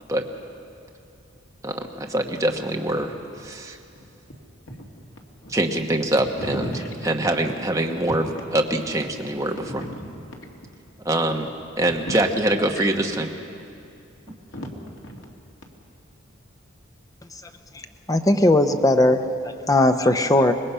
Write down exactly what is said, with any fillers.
but um, I thought you definitely were changing things up and and having having more upbeat change than you were before. Um, and Jackie, had to go for you this time. I think it was better, uh, for sure.